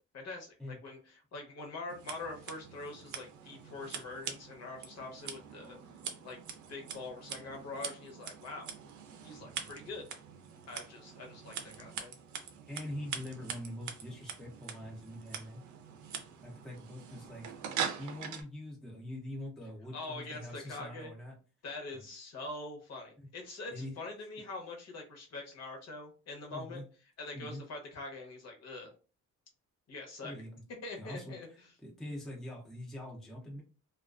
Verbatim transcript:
Fantastic. Yeah. Like when like when Madara first throws his like deep force emergence and Naruto stops it with the like big ball Rasengan barrage, he's like, wow, he's like pretty good. I just I just like that kind of thing. And he delivered one of the most disrespectful lines we've had. I think it's like, you want to use the you, you want the wood oh against the Kage. That is so funny. It's it's yeah. funny to me how much he like respects Naruto in the moment, mm-hmm. and then goes mm-hmm. to fight the Kage, and he's like, ugh. You guys suck. Yeah. Also, it's like y'all, y'all jumping me.